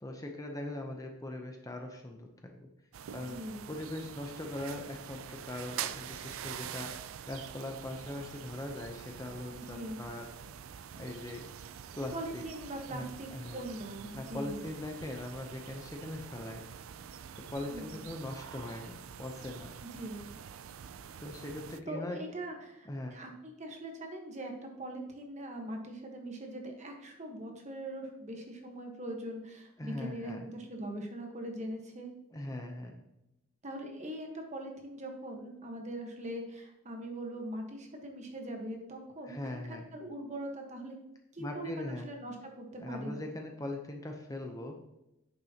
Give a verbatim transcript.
তো সেখানে দেখা যায় আমাদের পরিবেশটা আরো সুন্দর থাকবে। কারণ জি। পরিবেশ নষ্ট করার একমাত্র কারণ বিশেষ করে যেটা গাছপালার পাশাপাশি ধরা যায় সেটা হলো আপনার জি। কাঠ, এই যে প্লাস্টিক পলিথিন বা হ্যাঁ, প্লাস্টিক হ্যাঁ, পণ্য। হ্যাঁ, জি। পলিথিন দেখেন আমরা যেখানে সেখানে ফেলাই। তো পলিথিন জি। কিন্তু নষ্ট হয় না, পচে না। জি। তো সেক্ষেত্রে তো কি হয় এটা হ্যাঁ। আপনি কি আসলে জানেন যে একটা পলিথিন আ মাটির সাথে মিশে যেতে একশো বছরেরও বেশি সময় প্রয়োজন হ্যাঁ, বিজ্ঞানীরা হ্যাঁ। কিন্তু আসলে গবেষণা করে জেনেছে? হ্যাঁ, হ্যাঁ। তাহলে এই একটা পলিথিন যখন আমাদের আসলে আমি বলব মাটির সাথে মিশে যাবে তখন হ্যাঁ, হ্যাঁ। সেখানকার উর্বরতা তাহলে কি মাটির পরিমাণ হ্যাঁ, আসলে নষ্ট করতে পারে? আমরা যেখানে পলিথিনটা ফেলবো